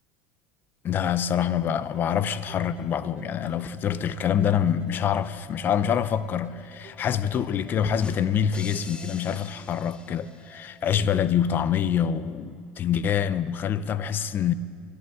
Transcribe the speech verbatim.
ده الصراحة ما بع- ما بعرفش اتحرك من بعضهم، يعني أنا لو فطرت الكلام ده انا مش هعرف مش هعرف مش هعرف افكر. حاسس بتقل كده وحاسس بتنميل في جسمي كده، مش عارف اتحرك كده. عيش بلدي وطعمية وبتنجان ومخلل بتاع، بحس ان